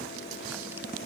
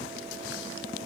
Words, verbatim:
(no speech)